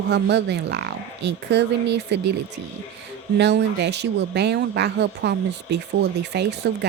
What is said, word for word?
her mother-in-law in covenant fidelity, knowing that she was bound by her promise before the face of God.